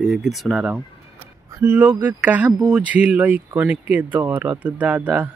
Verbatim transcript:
गीत सुना रहा हूँ। लोग का बूझी लइकन के दौरत दादा